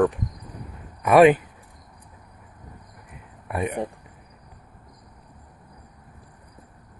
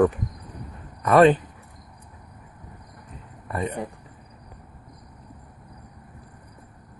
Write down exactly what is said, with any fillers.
Ahoj. Ahoj.